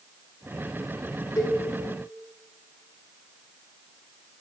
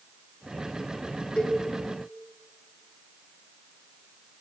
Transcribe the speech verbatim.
(no speech)